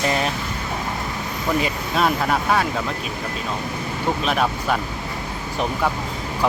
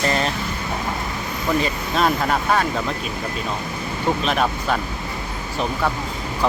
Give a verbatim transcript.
แต่คนเฮ็ดงานธนาคารก็มากินกับพี่น้องทุกระดับสั่นสมกับ